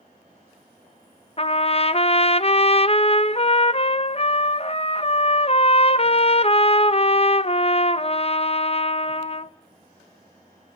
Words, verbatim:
(no speech)